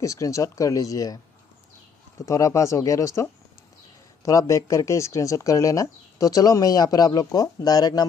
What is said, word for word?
Screenshot कर लीजिए। तो थोड़ा पास हो गया दोस्तों, थोड़ा बैक करके स्क्रीनशॉट कर लेना। तो चलो मैं यहाँ पर आप लोग को डायरेक्ट नाम